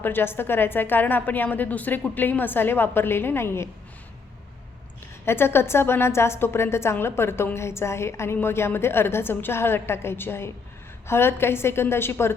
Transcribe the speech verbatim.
वापर जास्त करायचा आहे, कारण आपण यामध्ये दुसरे कुठलेही मसाले वापरलेले नाही आहे. याचा कच्चापणा जास्त तोपर्यंत चांगलं परतवून घ्यायचं आहे आणि मग यामध्ये अर्धा चमचा हळद टाकायची आहे. हळद काही सेकंद अशी परत